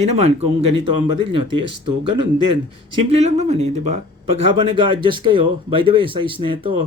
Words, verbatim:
Hindi naman, kung ganito ang baril nyo, T S two, ganun din. Simple lang naman eh, di ba? Pag habang nag-a-adjust kayo, by the way, size nito,